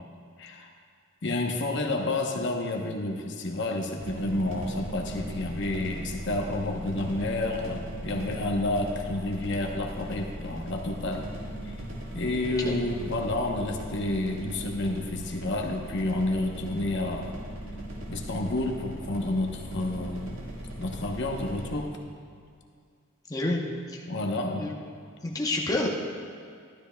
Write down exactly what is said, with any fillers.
Il y a une forêt là-bas, c'est là où il y avait le festival et c'était vraiment sympathique. Il y avait, c'était à bord de la mer, il y avait un lac, une rivière, la forêt, la totale. Et euh, voilà, on est resté une semaine de festival et puis on est retourné à Istanbul pour prendre notre, euh, notre avion de retour. Et oui. Voilà. Ok, super.